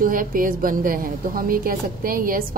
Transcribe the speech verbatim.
जो है पेयर्स बन गए हैं, तो हम ये कह सकते हैं यस